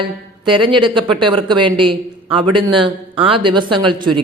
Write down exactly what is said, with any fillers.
തെരഞ്ഞെടുക്കപ്പെട്ടവർക്ക് വേണ്ടി അവിടുന്ന് ആ ദിവസങ്ങൾ ചുരുക്കി.